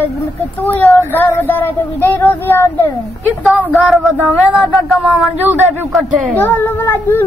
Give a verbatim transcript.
तू जो घर बता रहे थे विदे रोज याद दे कितना घर बता मैं ना कमावन जुलते भी इकट्ठे